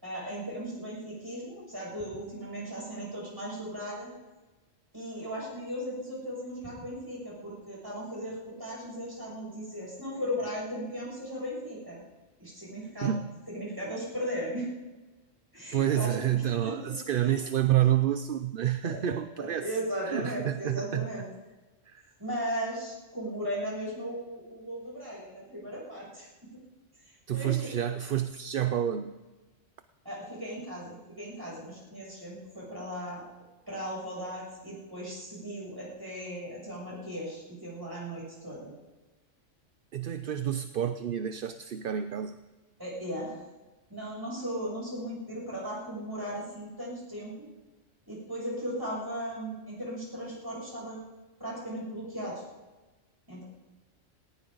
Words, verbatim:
ah, em termos de benfiquismo, apesar de ultimamente já serem todos mais do Braga, e eu acho que ninguém os avisou que eles iam jogar com o Benfica, porque estavam a fazer reportagens e eles estavam a dizer, se não for o Braga campeão, seja o Benfica. Isto significa, significa que eles perderem. Pois é, então se calhar nem se lembraram do assunto, né? É o que parece. Exatamente, exatamente. Mas comemorei na mesma o, o gol do Braga, na primeira parte. Tu foste festejar, foste festejar para onde? Ah, fiquei em casa, fiquei em casa, mas conheço gente que foi para lá, para Alvalade e depois seguiu até, até ao Marquês e esteve lá a noite toda. Então e tu és do Sporting e deixaste de ficar em casa? É, yeah. Não, não sou, não sou muito de ir para lá comemorar assim tanto tempo e depois aquilo estava, em termos de transporte, estava praticamente bloqueado. Então,